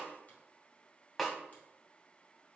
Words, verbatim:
(no speech)